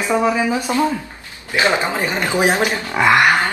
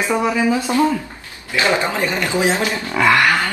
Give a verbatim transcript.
¿Estás barriendo esa madre? Deja la cámara y deja la escoba ya, güey. Ah.